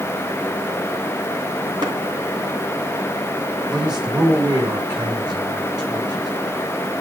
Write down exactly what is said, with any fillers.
What is the normal way of